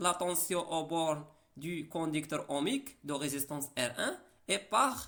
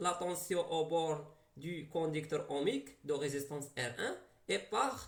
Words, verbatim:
la tension au bord du conducteur ohmique de résistance R un et par